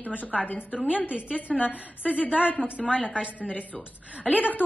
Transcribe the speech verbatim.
Шукати инструменты, естественно, созидают максимально качественный ресурс.